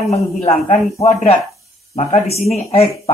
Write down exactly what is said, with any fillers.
menghilangkan kuadrat. Maka di sini X